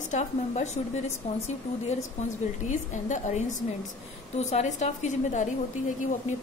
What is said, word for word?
Staff member should be responsive to their responsibilities and the arrangements. तो सारे staff की जिम्मेदारी होती है कि वो अपनी